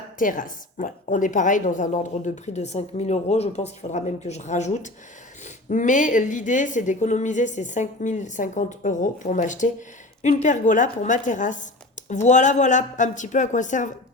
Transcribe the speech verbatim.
terrasse. Voilà. On est pareil dans un ordre de prix de cinq mille euros. Je pense qu'il faudra même que je rajoute. Mais l'idée, c'est d'économiser ces cinq mille cinquante euros pour m'acheter une pergola pour ma terrasse. Voilà, voilà un petit peu à quoi servent